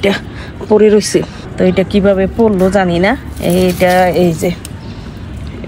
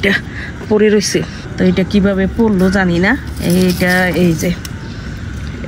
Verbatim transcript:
এটা পড়ে রয়েছে, তো এটা কিভাবে পড়লো জানি না। এইটা এই যে